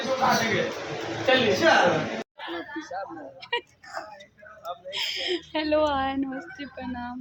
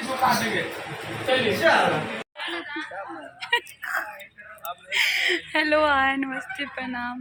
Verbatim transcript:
चलिए hello hi नमस्ते प्रणाम।